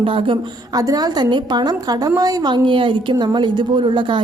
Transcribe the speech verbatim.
ഉണ്ടാകും. അതിനാൽ തന്നെ പണം കടമായി വാങ്ങിയായിരിക്കും നമ്മൾ ഇതുപോലുള്ള കാര്യം